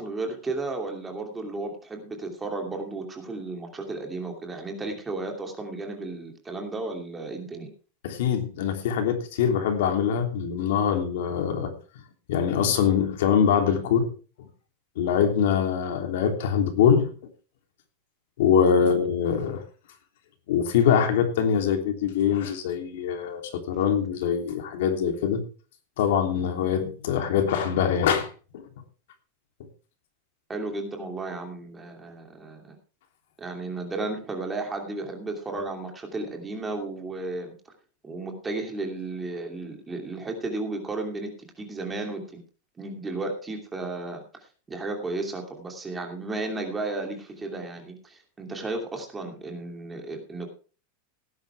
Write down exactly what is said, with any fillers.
غير كده، ولا برضو اللي هو بتحب تتفرج برضو وتشوف الماتشات القديمة وكده؟ يعني انت ليك هوايات اصلا بجانب الكلام ده ولا ايه الدنيا؟ أكيد أنا في حاجات كتير بحب أعملها، من ضمنها ال- يعني أصلا كمان بعد الكورة لعبنا لعبت هاندبول و... وفي بقى حاجات تانية زي فيديو جيمز، زي شطرنج، زي حاجات زي كده. طبعا هوايات حاجات بحبها يعني. حلو جدا والله يا عم. آه، يعني نادرا ما بلاقي حد بيحب يتفرج على الماتشات القديمة و... ومتجه لل... لل- للحتة دي، وبيقارن بين التكتيك زمان والتكنيك دلوقتي. ف دي حاجة كويسة. طب بس يعني بما انك بقى ليك في كده، يعني انت شايف اصلا ان ان